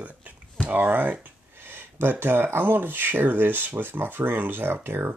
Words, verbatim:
it. All right. But uh, I wanted to share this with my friends out there.